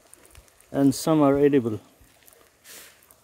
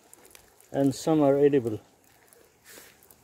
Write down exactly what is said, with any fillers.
and some are edible.